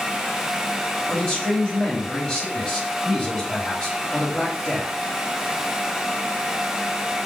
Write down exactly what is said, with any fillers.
But in strange men bring sickness, measles perhaps, or the Black Death.